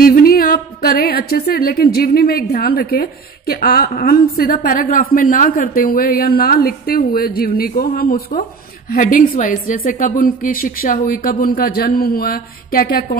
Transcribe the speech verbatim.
जीवनी आप करें अच्छे से, लेकिन जीवनी में एक ध्यान रखें कि आ, हम सीधा पैराग्राफ में ना करते हुए या ना लिखते हुए जीवनी को हम उसको हेडिंग्स वाइज, जैसे कब उनकी शिक्षा हुई, कब उनका जन्म हुआ, क्या क्या